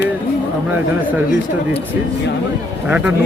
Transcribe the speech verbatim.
আমরা এখানে সার্ভিসটা দিচ্ছি একটা